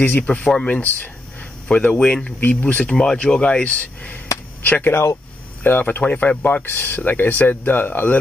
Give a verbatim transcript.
Easy Performance for the win V-Boosted module, guys. Check it out uh, for twenty-five bucks. Like I said, uh, a little